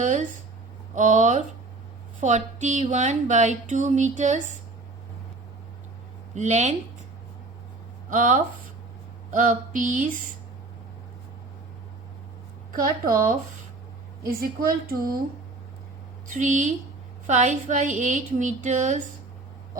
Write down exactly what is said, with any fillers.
or forty-one by two meters. Length of a piece cut off is equal to three five by eight meters